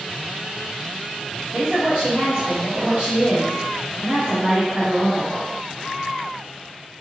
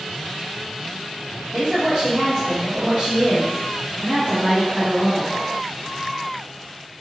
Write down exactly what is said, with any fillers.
It isn't what she has been, but what she is. And that's a mighty clever woman.